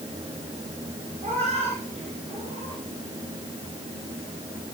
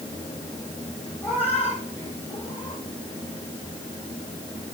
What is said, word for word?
(no speech)